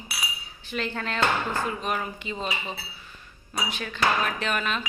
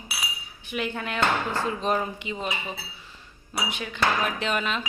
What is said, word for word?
আসলে এখানে প্রচুর গরম, কি বলবো, মানুষের খাবার দেওয়া না